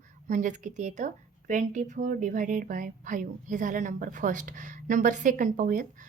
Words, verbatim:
म्हणजेच किती येतं twenty four divided by five. हे झालं नंबर फर्स्ट. नंबर सेकंड पाहूयात.